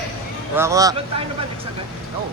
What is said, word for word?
Kuha, kuha. Doon tayo naman, nagsagat? Oo.